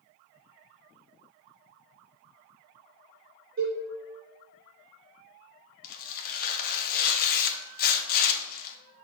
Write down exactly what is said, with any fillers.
(no speech)